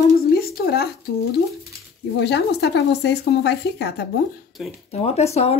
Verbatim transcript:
Vamos misturar tudo e vou já mostrar pra vocês como vai ficar, tá bom? Sim. Então, ó, pessoal,